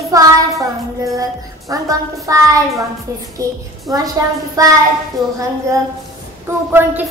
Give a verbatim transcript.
five hundred, one twenty-five, one fifty, one seventy-five, two hundred, two twenty-five.